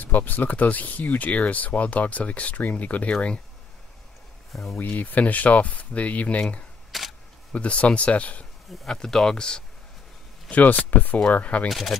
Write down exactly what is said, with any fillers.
pups. Look at those huge ears. Wild dogs have extremely good hearing. Uh, we finished off the evening with the sunset at the dogs just before having to head